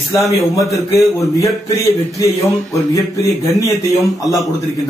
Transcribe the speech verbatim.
இஸ்லாமிய உம்மத்திற்கு ஒரு மிகப்பெரிய வெற்றியையும் ஒரு மிகப்பெரிய கண்ணியத்தையும் அல்லாஹ் கொடுத்திருக்கின்றார்.